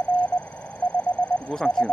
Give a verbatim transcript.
ごさんきゅう。